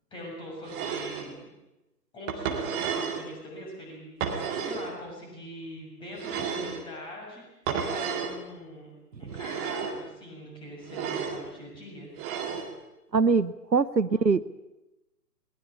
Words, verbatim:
tentou fazer construção futurista mesmo, que ele, sei lá, conseguir dentro da comunidade um, um cardápio assim do que seria no dia a dia? Amigo, consegui